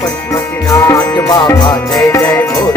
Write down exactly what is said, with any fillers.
पशुपतिनाथ बाबा जय जय भोले।